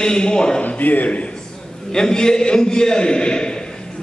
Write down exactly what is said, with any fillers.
anymore. Enviables. Enviables.